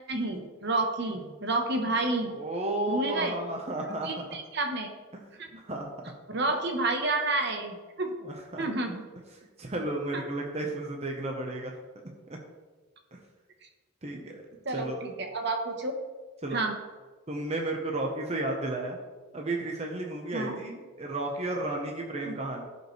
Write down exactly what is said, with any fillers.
नहीं, Rocky, Rocky भाई, भूल गए? मूवी नहीं देखी आपने? रॉकी भाई आ रहा है। चलो मेरे को लगता है इसमें से देखना पड़ेगा। ठीक है। चलो चलो। ठीक है, अब आप पूछो। चलो, हाँ। तुमने मेरे को रॉकी से याद दिलाया। अभी रिसेंटली मूवी आई हाँ। थी, रॉकी और रानी की प्रेम कहानी।